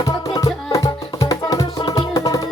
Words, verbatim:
(no speech)